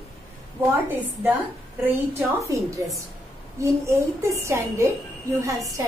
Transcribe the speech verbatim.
What is the rate of interest? In eighth standard, you have studied